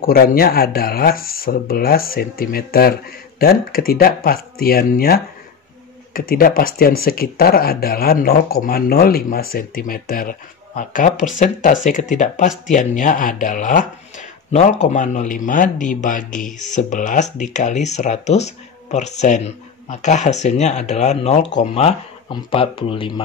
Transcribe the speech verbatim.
ukurannya adalah sebelas sentimeter dan ketidakpastiannya ketidakpastian sekitar adalah nol koma nol lima sentimeter. Maka persentase ketidakpastiannya adalah nol koma nol lima dibagi sebelas dikali seratus persen. Maka hasilnya adalah nol koma empat puluh lima.